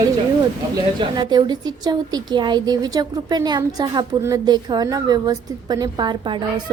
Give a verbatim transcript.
होती. मला तेवढीच इच्छा होती की आई देवीच्या कृपेने आमचा हा पूर्ण देखावा ना व्यवस्थितपणे पार पाडावा.